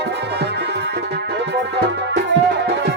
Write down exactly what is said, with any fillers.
(no speech)